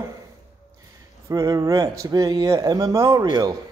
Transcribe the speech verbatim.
for uh, to be uh, a memorial.